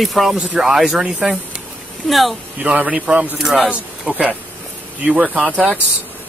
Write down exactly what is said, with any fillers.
Any problems with your eyes or anything? No. You don't have any problems with your no. eyes? Okay. Do you wear contacts?